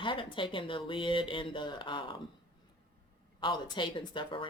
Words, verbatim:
I haven't taken the lid and the um, all the tape and stuff